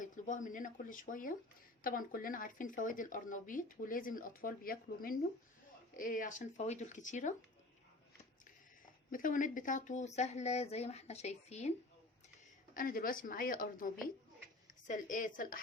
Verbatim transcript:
يطلبوها مننا كل شويه. طبعا كلنا عارفين فوائد القرنبيط ولازم الاطفال بياكلوا منه إيه عشان فوائده الكتيره. المكونات بتاعته سهله زي ما احنا شايفين. انا دلوقتي معايا قرنبيط سلقاه سلقه